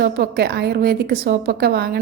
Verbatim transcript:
സോപ്പൊക്കെ ayurvedic സോപ്പൊക്കെ വാങ്ങണം.